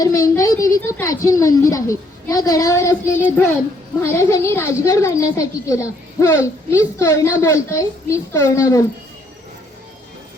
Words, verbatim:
तर मेंगाई देवीचं प्राचीन मंदिर आहे. या गडावर असलेले धन महाराजांनी राजगड बांधण्यासाठी केलं. होय, मीच तोरणा बोलतोय, मीच तोरणा बोलतोय.